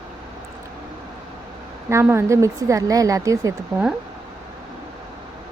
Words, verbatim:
நாம் வந்து மிக்ஸி ஜாரில் எல்லாத்தையும் சேர்த்துப்போம்.